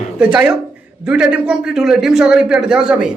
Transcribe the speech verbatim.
তো যাই হোক দুইটা ডিম কমপ্লিট হলে ডিম সহকারে প্লেটে দেওয়া যাবে।